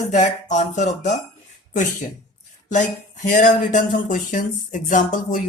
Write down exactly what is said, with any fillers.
that answer of the question. Like here I have written some questions example for you.